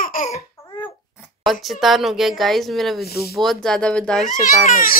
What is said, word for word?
बहुत शैतान हो गया गाइस मेरा विदू, बहुत ज्यादा वेदांश शैतान हो गया।